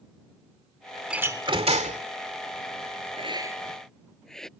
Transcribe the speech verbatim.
(no speech)